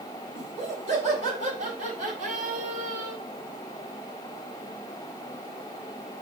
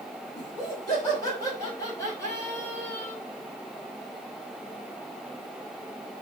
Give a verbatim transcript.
(no speech)